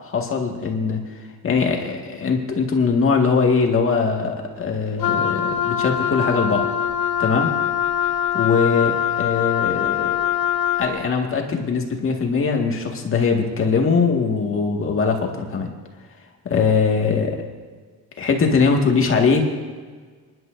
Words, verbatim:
حصل إن يعني أنت أنتم من النوع اللي هو إيه، اللي هو آآ بتشاركوا كل حاجة لبعض، تمام؟ و آآ أ أنا متأكد بنسبة مِيّة في المِيّة إن الشخص ده هي بتكلمه وبقى لها فترة كمان. آآ حتة إن هي ما تقوليش عليه